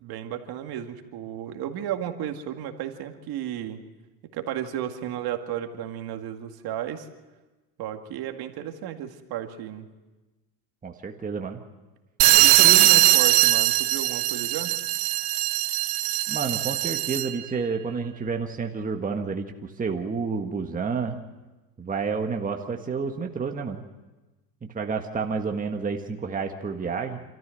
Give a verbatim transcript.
Bem bacana mesmo. Tipo, eu vi alguma coisa sobre, mas faz tempo que, que apareceu assim no aleatório pra mim nas redes sociais. Só que é bem interessante essa parte aí, né? Com certeza, mano. E sobre o transporte, mano, tu viu alguma coisa já? Mano, com certeza ali, cê- quando a gente estiver nos centros urbanos ali, tipo Seul, Busan, vai, o negócio vai ser os metrôs, né, mano? A gente vai gastar mais ou menos aí cinco reais por viagem.